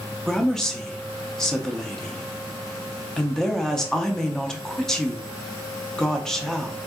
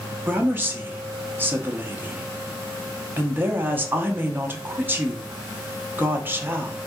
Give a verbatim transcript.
Gramercy, said the lady, and thereas I may not acquit you, God shall.